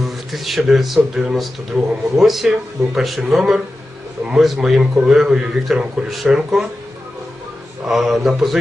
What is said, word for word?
В тисяча дев'ятсот дев'яносто другому році був перший номер. Ми з моїм колегою Віктором Кулішенком на позиції